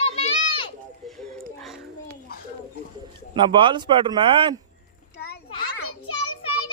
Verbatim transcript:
నా ball spider man